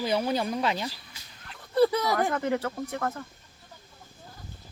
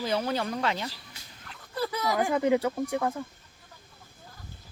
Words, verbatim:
영혼이 없는 거 아니야? 와사비를 조금 찍어서